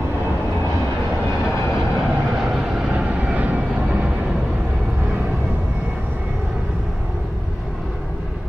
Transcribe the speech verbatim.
(no speech)